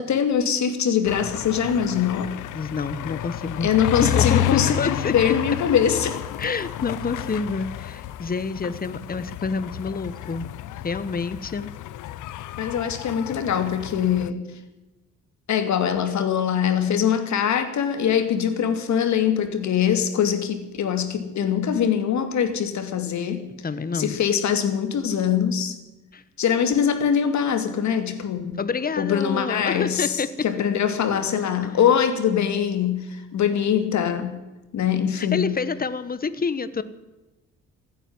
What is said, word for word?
Taylor Swift de graça, você já imaginou? Não, não consigo. Eu não consigo conceber minha cabeça. Não consigo. Gente, essa, essa coisa é muito maluco. Realmente. Mas eu acho que é muito legal, porque é igual ela falou lá, ela fez uma carta e aí pediu para um fã ler em português, coisa que eu acho que eu nunca vi nenhum outro artista fazer. Também não. Se fez faz muitos anos. Geralmente eles aprendem o básico, né? Tipo, Obrigada. O Bruno Mars, que aprendeu a falar, sei lá, oi, tudo bem, bonita, né? Enfim. Ele fez até uma musiquinha. Tô...